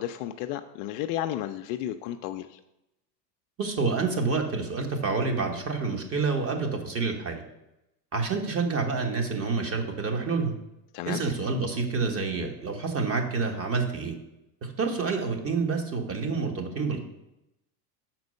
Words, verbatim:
أضيفهم كده من غير يعني ما الفيديو يكون طويل؟ بُص، هو أنسب وقت لسؤال تفاعلي بعد شرح المشكلة وقبل تفاصيل الحل، عشان تشجع بقى الناس إن هم يشاركوا كده بحلولهم. تمام. اسأل سؤال بسيط كده زي لو حصل معاك كده عملت إيه؟ اختار سؤال أو اتنين بس وخليهم مرتبطين بالقصة.